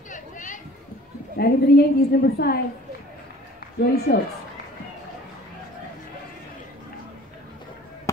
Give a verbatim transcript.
Back into the Yankees, number five, Brody Schultz.